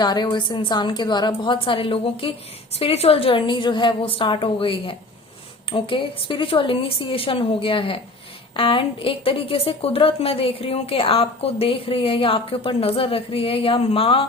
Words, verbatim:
जा रहे हो इस इंसान के द्वारा बहुत सारे लोगों की स्पिरिचुअल जर्नी जो है वो स्टार्ट हो गई है। ओके, स्पिरिचुअल इनिशिएशन हो गया है। एंड एक तरीके से कुदरत मैं देख रही हूँ कि आपको देख रही है या आपके ऊपर नजर रख रही है, या माँ